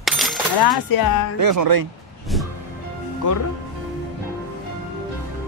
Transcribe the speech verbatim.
Gracias. Tenga sonreír. Corre.